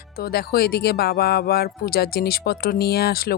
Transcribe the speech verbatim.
তো দেখো এদিকে বাবা আবার পূজার জিনিসপত্র নিয়ে আসলো,